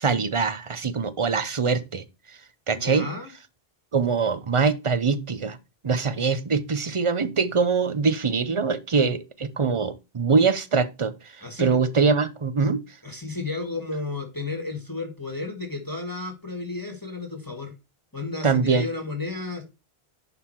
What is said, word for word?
salidad, así como, o la suerte, ¿cachai? ¿Ya? Como más estadística. No sabría es- específicamente cómo definirlo porque es como muy abstracto, pero me Así, gustaría más como... ¿Mm? así sería algo como tener el superpoder de que todas las probabilidades salgan a tu favor. Onda, si tiráis También. una moneda,